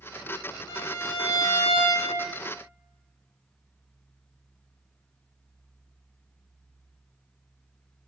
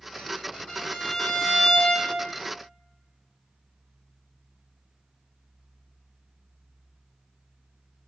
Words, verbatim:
(no speech)